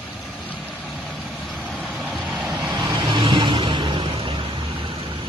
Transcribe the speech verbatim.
(no speech)